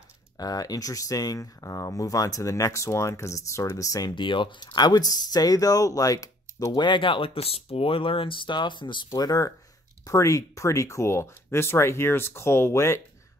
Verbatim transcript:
uh, interesting. I'll move on to the next one because it's sort of the same deal. I would say, though, like, the way I got, like, the spoiler and stuff and the splitter, pretty, pretty cool. This right here is Cole Witt.